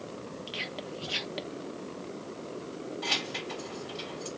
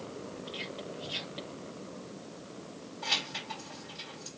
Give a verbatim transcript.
Weekend, weekend.